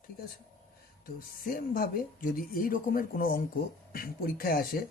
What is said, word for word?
ঠিক আছে। তো সেমভাবে যদি এই রকমের কোনো অঙ্ক পরীক্ষায় আসে